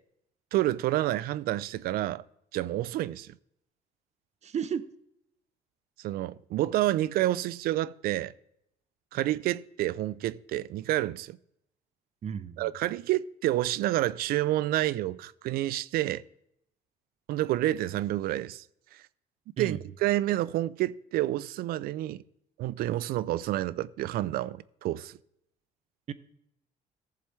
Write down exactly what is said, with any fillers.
取る取らない判断してからじゃもう遅いんですよ。そのボタンはにかい押す必要があって、仮決定、本決定にかいあるんですよ。うん、だから仮決定を押しながら注文内容を確認して、本当にこれ れいてんさんびょうぐらいです。で、うん、にかいめの本決定を押すまでに、本当に押すのか押さないのかっていう判断を通す。